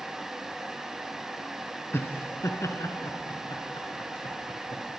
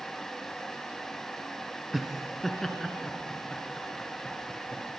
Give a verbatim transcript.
(no speech)